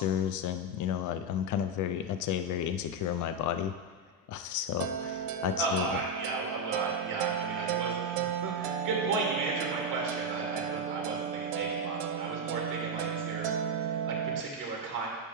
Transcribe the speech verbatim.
shoulders, and you know, I, I'm kind of very, I'd say, very insecure in my body. So I'd Oh, say that. alright, yeah, well, uh, yeah, I mean, I wasn't good point, you answered my question. I I was I wasn't thinking naked model. I was more thinking, like, is there, like, particular kind